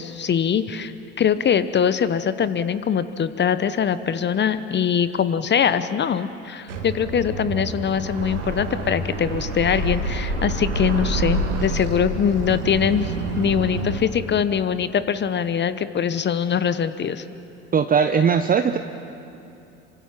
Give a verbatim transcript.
Sí, creo que todo se basa también en cómo tú trates a la persona y cómo seas, ¿no? Yo creo que eso también es una base muy importante para que te guste alguien. Así que no sé, de seguro no tienen ni bonito físico ni bonita personalidad, que por eso son unos resentidos. Total, es más, ¿sabes qué?